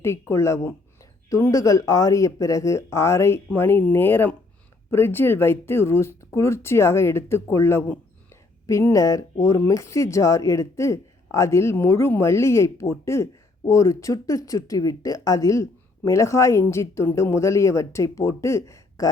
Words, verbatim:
கொள்ளவும். துண்டுகள் ஆறிய பிறகு அரை மணி நேரம் ஃப்ரிட்ஜில் வைத்து ருஸ் குளிர்ச்சியாக எடுத்து கொள்ளவும். பின்னர் ஒரு மிக்ஸி ஜார் எடுத்து அதில் முழு மல்லியை போட்டு ஒரு சுட்டு சுற்றிவிட்டு அதில் மிளகாய், இஞ்சி துண்டு முதலியவற்றை போட்டு